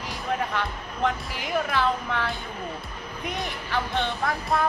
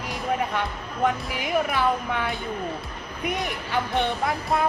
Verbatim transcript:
กี้ด้วยนะคะวันนี้เรามาอยู่ที่อำเภอบ้านเข้า